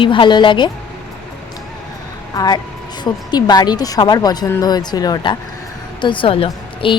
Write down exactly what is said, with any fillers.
ভালো লাগে। আর সত্যি বাড়িতে সবার পছন্দ হয়েছিল ওটা। তো চলো, এই